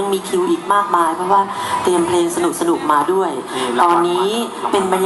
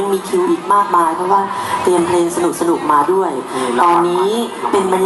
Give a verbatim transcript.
มีคิวอีกมากมายเพราะว่าเตรียมเพลงสนุกๆมาด้วยตอนนี้เป็น